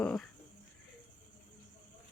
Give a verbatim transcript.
Oh.